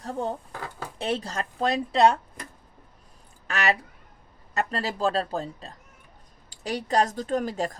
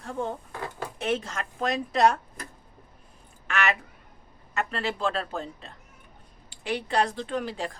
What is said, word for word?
দেখাবো এই ঘাট পয়েন্টটা আর আপনার এই বর্ডার পয়েন্টটা, এই কাজ দুটো আমি দেখাবো।